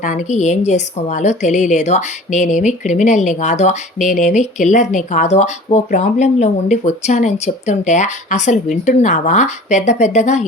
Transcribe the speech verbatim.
దానికి ఏం చేసుకోవాలో తెలియలేదో, నేనేమి క్రిమినల్ని కాదో, నేనేమి కిల్లర్ని కాదో, ఓ ప్రాబ్లంలో ఉండి వచ్చానని చెప్తుంటే అసలు వింటున్నావా? పెద్ద పెద్దగా